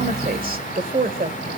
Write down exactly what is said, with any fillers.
Face, the fourth of